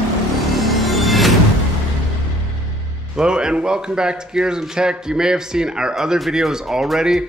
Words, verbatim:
Hello and welcome back to Gears and Tech. You may have seen our other videos already,